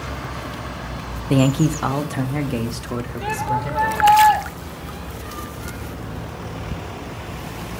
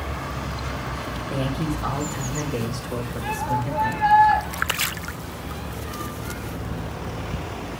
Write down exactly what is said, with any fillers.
The Yankees all turn their gaze toward her whispered.